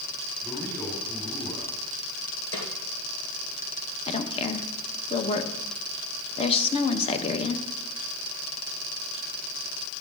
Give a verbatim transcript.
Burrito Urua. I don't care. We'll work. There's snow in Siberia.